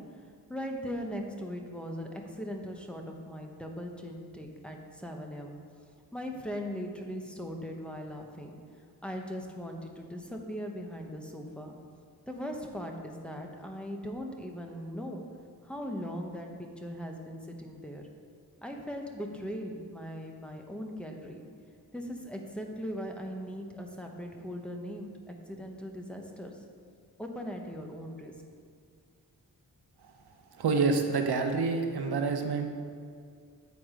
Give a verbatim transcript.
Right there next to it was an accidental shot of my double chin tick at seven a m. My friend literally snorted while laughing. I just wanted to disappear behind the sofa. The worst part is that I don't even know how long that picture has been sitting there. I felt betrayed by my own gallery. This is exactly why I need a separate folder named Accidental Disasters. Open at your own risk. Oh, yes, the gallery embarrassment